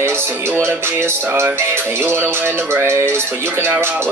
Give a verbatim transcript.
And you wanna be a star, and you wanna win the race, but you cannot rock with